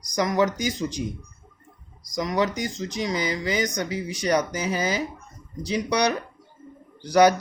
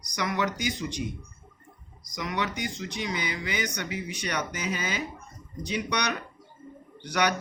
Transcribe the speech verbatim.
समवर्ती सूची। समवर्ती सूची में वे सभी विषय आते हैं जिन पर राज्य